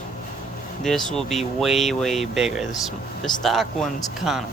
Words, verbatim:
this will be way way bigger. This the stock one's kind of